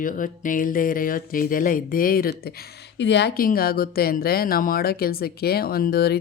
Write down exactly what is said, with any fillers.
ಯೋಚನೆ ಇಲ್ಲದೆ ಇರೋ ಯೋಚನೆ ಇದೆಲ್ಲ ಇದ್ದೇ ಇರುತ್ತೆ. ಇದು ಯಾಕೆ ಹಿಂಗಾಗುತ್ತೆ ಅಂದರೆ ನಾವು ಮಾಡೋ ಕೆಲಸಕ್ಕೆ ಒಂದು ರೀತಿ